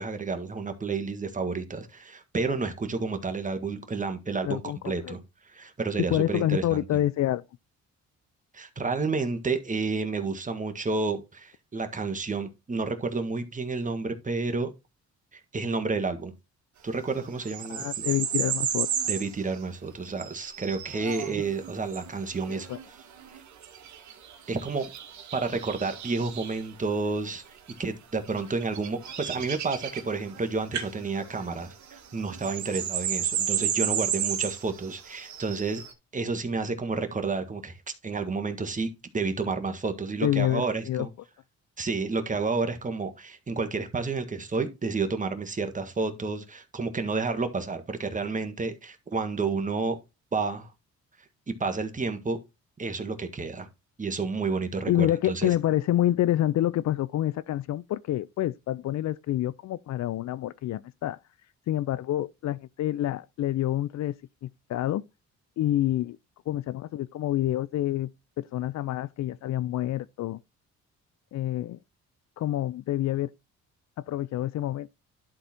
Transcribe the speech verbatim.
agregarlas a una playlist de favoritas, pero no escucho como tal el álbum, el, am- el El álbum álbum completo, completo. pero ¿Y sería cuál es súper tu canción favorita de interesante. ese álbum? Realmente eh, me gusta mucho la canción, no recuerdo muy bien el nombre, pero es el nombre del álbum. ¿Tú recuerdas cómo se llama el nombre? Ah, debí tirar más fotos. Debí tirar más fotos. O sea, s- creo Sí, que eh, o sea, la canción es, bueno, es como para recordar viejos momentos y que de pronto en algún... mo- Pues a mí me pasa que, por ejemplo, yo antes no tenía cámaras, no estaba interesado en eso, entonces yo no guardé muchas fotos. Entonces, eso sí me hace como recordar, como que en algún momento sí debí tomar más fotos y lo que debí hago haber ahora es tenido como... fotos. Sí, lo que hago ahora es como en cualquier espacio en el que estoy, decido tomarme ciertas fotos, como que no dejarlo pasar, porque realmente cuando uno va y pasa el tiempo, eso es lo que queda. Y eso es un muy bonito Y recuerdo. mira que, que me Entonces, parece muy interesante lo que pasó con esa canción porque pues Bad Bunny la escribió como para un amor que ya no está. Sin embargo, la gente la, le dio un resignificado y comenzaron a subir como videos de personas amadas que ya se habían muerto, eh, como debía haber aprovechado ese momento.